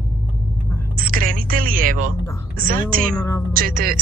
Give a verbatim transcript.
Skrenite lijevo. Da, zatim ćete